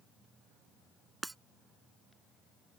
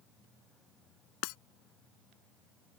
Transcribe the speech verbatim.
(no speech)